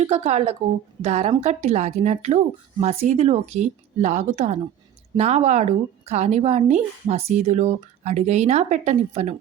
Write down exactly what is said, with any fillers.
పిచ్చుక కాళ్లకు దారం కట్టి లాగినట్లు మసీదులోకి లాగుతాను. నావాడు కానివాణ్ణి మసీదులో అడుగైనా పెట్టనివ్వను.